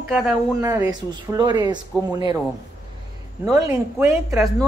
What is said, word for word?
cada una de sus flores, comunero. No le encuentras, no